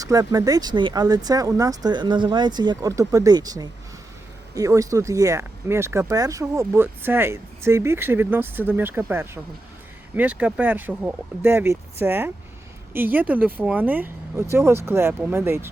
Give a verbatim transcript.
Склеп медичний, але це у нас називається як ортопедичний. І ось тут є Мєшка першого, бо цей, цей бік ще відноситься до Мєшка першого. Мєшка першого дев'ять С і є телефони оцього склепу медичного.